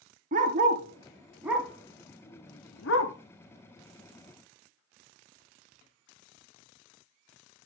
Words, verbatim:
(no speech)